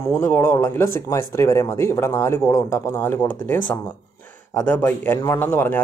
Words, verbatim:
മൂന്ന് കോളം ഉള്ളെങ്കിൽ sigma S three വരെ മതി. ഇവിടെ നാല് കോളം ഉണ്ട്, അപ്പോൾ നാല് കോളത്തിൻ്റെയും സമ്മ് അത് ബൈ എൻ വൺ എന്ന് പറഞ്ഞാൽ